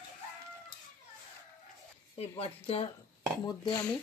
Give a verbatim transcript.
এই বাটিটার মধ্যে আমি